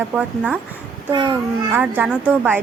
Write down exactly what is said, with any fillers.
নিরাপদ না। তো আর জানো তো বাইরে